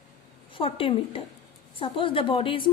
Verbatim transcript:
forty meter. Suppose the body is